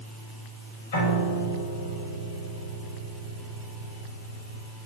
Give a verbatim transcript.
(no speech)